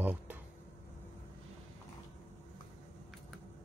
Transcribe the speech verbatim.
auto.